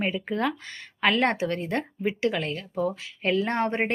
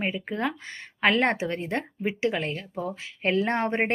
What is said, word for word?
എടുക്കുക, അല്ലാത്തവർ ഇത് വിട്ടുകളയുക. അപ്പോൾ എല്ലാവരുടെയും